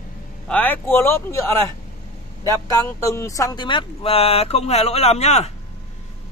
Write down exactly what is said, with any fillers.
Đấy, cua lốp nhựa này, đẹp căng từng cm và không hề lỗi lầm nhá.